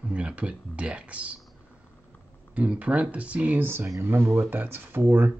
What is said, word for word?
I'm going to put Dex in parentheses so you remember what that's for.